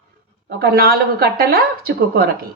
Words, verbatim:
ఒక నాలుగు కట్టల చుక్కు కూరకి.